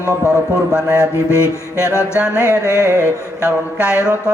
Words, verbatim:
ভরপুর বানায়া দিবে। এরা জানে রে, কারণ কায়রো